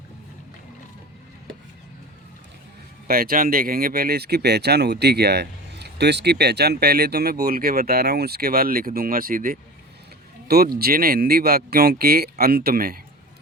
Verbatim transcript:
पहचान देखेंगे, पहले इसकी पहचान होती क्या है। तो इसकी पहचान पहले तो मैं बोल के बता रहा हूँ, उसके बाद लिख दूंगा सीधे। तो जिन हिंदी वाक्यों के अंत में